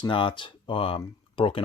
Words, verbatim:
not um, broken